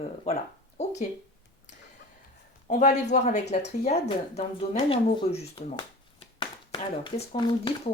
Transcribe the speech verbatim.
Euh, voilà, ok. On va aller voir avec la triade dans le domaine amoureux, justement. Alors, qu'est-ce qu'on nous dit pour